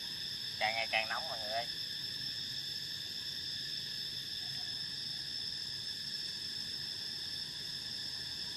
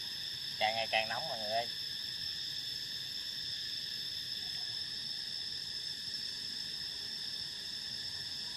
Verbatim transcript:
càng ngày càng nóng mọi người ơi.